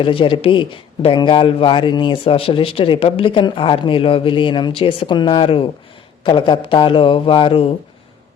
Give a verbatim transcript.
జరిపి బెంగాల్ వారిని socialist Republican ఆర్మీలో విలీనం చేసుకున్నారు. కలకత్తాలో వారు